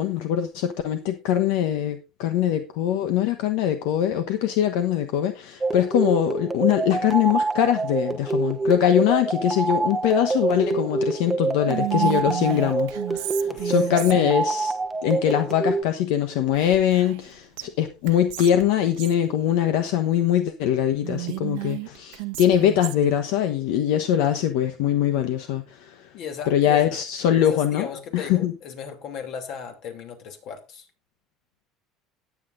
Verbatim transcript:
No recuerdo exactamente, carne carne de Kobe, no era carne de Kobe, o creo que sí era carne de Kobe, pero es como una, las carnes más caras de, de jamón. Creo que hay una que, qué sé yo, un pedazo vale como trescientos dólares, qué sé yo, los cien gramos. Son carnes en que las vacas casi que no se mueven, es muy tierna y tiene como una grasa muy, muy delgadita, así como que tiene vetas de grasa y, y eso la hace pues muy, muy valiosa. Y Pero esa, y ya es, esa, son lujos, esas, ¿no? digamos que te digo, es mejor comerlas a término tres cuartos.